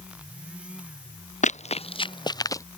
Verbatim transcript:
(no speech)